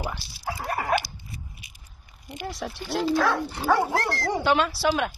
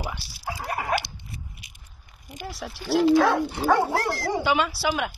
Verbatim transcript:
Mira esa chicha. Toma, sombra.